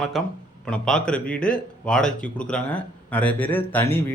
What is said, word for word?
வணக்கம். இப்போ நான் பார்க்குற வீடு வாடகைக்கு கொடுக்குறாங்க. நிறைய பேர் தனி வீடு